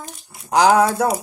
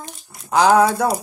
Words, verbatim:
I don't